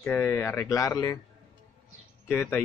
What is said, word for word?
que arreglarle, qué detallitos